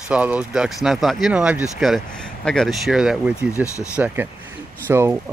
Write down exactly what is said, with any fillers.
Saw those ducks and I thought, you know, I've just got to, I got to share that with you just a second. So